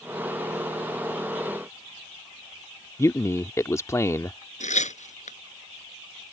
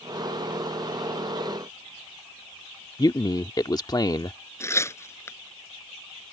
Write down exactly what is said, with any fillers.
Mutiny, it was plain.